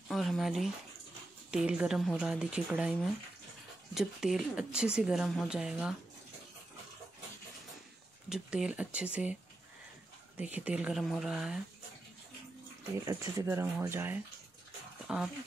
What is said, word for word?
और हमारी तेल गरम हो रहा है, देखिए कढ़ाई में। जब तेल अच्छे से गरम हो जाएगा, जब तेल अच्छे से, देखिए तेल गरम हो रहा है, तेल अच्छे से गरम हो जाए तो आप